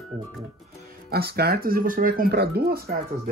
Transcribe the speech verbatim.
o, o, as cartas e você vai comprar duas cartas